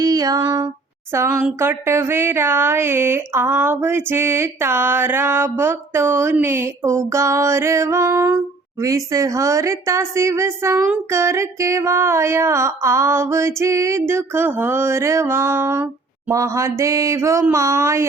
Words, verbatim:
સંકટ વેરાએ આવજે તારા ભક્તોને ઉગારવા, વિષહરતા શિવ શંકર કેવાયા આવજે દુઃખ હરવા. મહાદેવ માયા